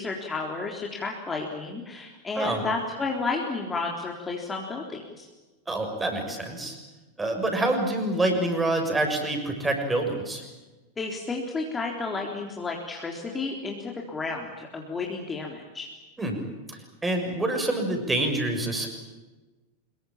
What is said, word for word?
or towers attract lightning, and Oh, that's why lightning rods are placed on buildings. oh, that makes sense. Uh, but how do lightning rods actually protect buildings? They safely guide the lightning's electricity into the ground, avoiding damage. Hmm. And what are some of the dangers